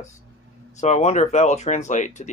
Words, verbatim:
So I wonder if that will translate to the